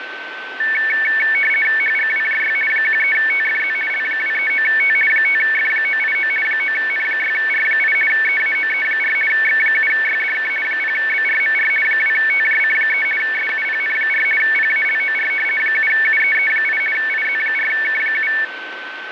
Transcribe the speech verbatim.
(no speech)